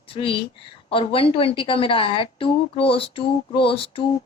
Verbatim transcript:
three और one twenty का मेरा आया है to cross two cross two